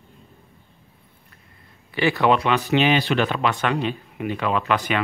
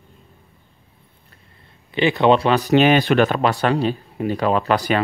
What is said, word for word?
Oke, kawat lasnya sudah terpasang ya. Ini kawat las yang